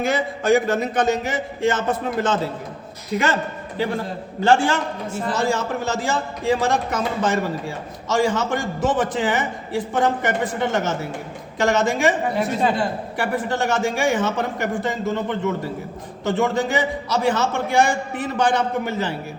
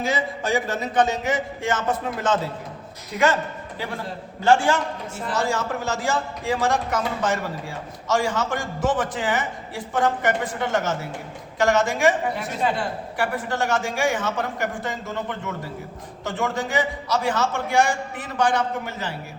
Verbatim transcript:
और एक रनिंग का लेंगे, ये आपस में मिला देंगे। ठीक है, ये मिला दिया और यहाँ पर मिला दिया, ये हमारा कॉमन वायर बन गया। और यहाँ पर दो बच्चे हैं, इस पर हम कैपेसिटर लगा देंगे। क्या लगा देंगे? कैपेसिटर। कैपेसिटर लगा देंगे, यहाँ पर हम कैपेसिटर इन दोनों पर जोड़ देंगे। तो जोड़ देंगे, अब यहाँ पर क्या है, तीन वायर आपको मिल जाएंगे।